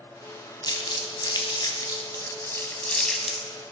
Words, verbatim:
(no speech)